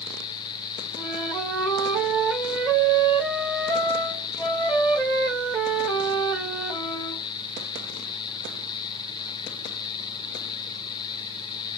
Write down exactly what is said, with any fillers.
(no speech)